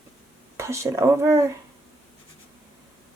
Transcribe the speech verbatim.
push it over.